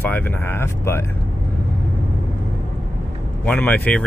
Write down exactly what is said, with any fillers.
five and a half, but one of my favorite